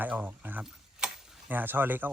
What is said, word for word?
ออกนะครับเนี่ยช่อเล็กเอา